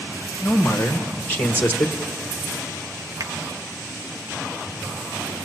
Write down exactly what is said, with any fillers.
No, mother, she insisted.